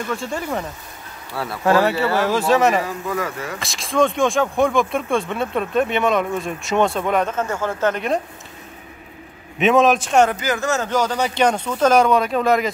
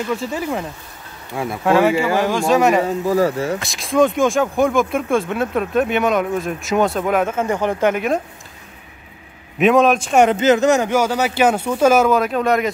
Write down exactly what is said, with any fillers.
Ko'rsataylikmi mana? Mana qo'lga ham o'zi mana bo'ladi. Qishki slosga o'xshab ho'l bo'lib turibdi, o'zi bilinib turibdi. Bemalol o'zi tushunib olsa bo'ladi qanday holatdaligini. Bemalol chiqarib berdi. Mana bu yoqda Makkani so'talari bor ekan, ularga